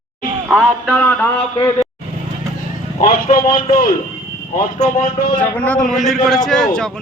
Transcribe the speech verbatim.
আপনারা না খেয়ে অষ্টমণ্ডল অষ্টমণ্ডল জগন্নাথ মন্দির করেছে।